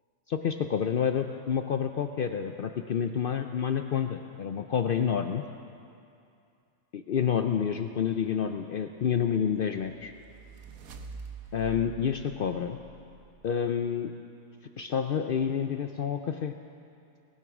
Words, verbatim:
Só que esta cobra não era uma cobra qualquer, era praticamente uma, uma anaconda. Era uma cobra enorme, e- enorme mesmo. Quando eu digo enorme, é- tinha no mínimo dez metros. Ahm, e esta cobra, ahm, f- estava a ir em direção ao café.